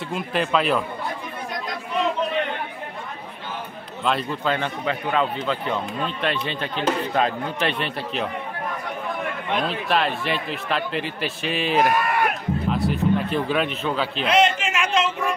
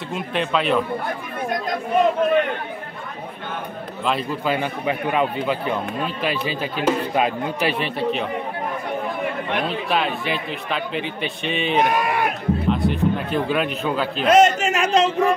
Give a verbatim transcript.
Segundo tempo aí, ó. Barrigudo fazendo a cobertura ao vivo aqui, ó. Muita gente aqui no estádio, muita gente aqui, ó. Muita gente no estádio Perito Teixeira. Assistindo aqui o grande jogo aqui, ó.